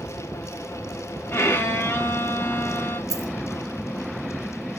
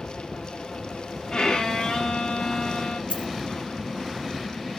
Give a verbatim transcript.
(no speech)